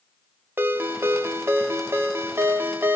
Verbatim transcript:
(no speech)